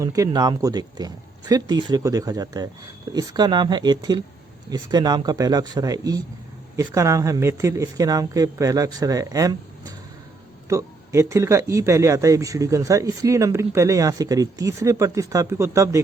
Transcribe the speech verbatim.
उनके नाम को देखते हैं। फिर तीसरे को देखा जाता है। तो इसका नाम है एथिल, इसके नाम का पहला अक्षर है ई। इसका नाम है मेथिल, इसके नाम के पहला अक्षर है एम। तो एथिल का ई पहले आता है एबीसीडी के अनुसार, इसलिए नंबरिंग पहले यहाँ से करी। तीसरे प्रतिस्थापी को तब देख